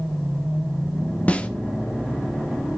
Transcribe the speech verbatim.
(no speech)